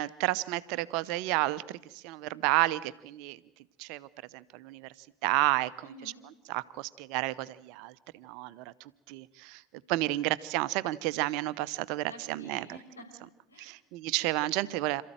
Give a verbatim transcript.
trasmettere cose agli altri che siano verbali, che quindi ti dicevo per esempio all'università, ecco, mi piaceva un sacco spiegare le cose agli altri, no, allora tutti e poi mi ringraziavano, sai quanti esami hanno passato Ma grazie a sì. me, perché insomma mi diceva la gente voleva